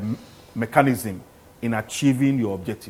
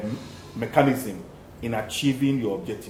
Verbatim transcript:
mechanism in achieving your objective.